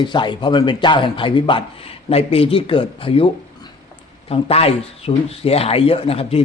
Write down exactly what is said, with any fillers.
ใส่เพราะมันเป็นเจ้าแห่งภัยพิบัติในปีที่เกิดพายุทางใต้สูญเสียหายเยอะนะครับที่